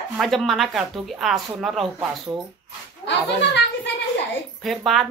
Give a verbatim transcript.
मैं जब मना करता हूँ कि आसो न रहो पासो, फिर बाद